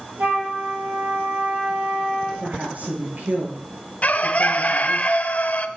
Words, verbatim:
Perhaps it will kill.